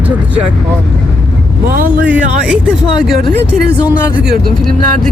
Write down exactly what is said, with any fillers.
Takacak. Vallahi ya ilk defa gördüm. Hep televizyonlarda gördüm, filmlerde